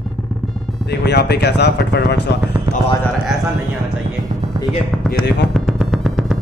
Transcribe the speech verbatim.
देखो यहाँ पे कैसा फटफट फट आवाज़ आ रहा है, ऐसा नहीं आना चाहिए। ठीक है, ये देखो